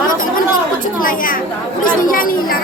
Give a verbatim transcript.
Kita nak macam tu lah ya. Terus ni yang ni lah.